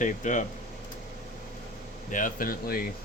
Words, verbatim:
Taped up. Definitely.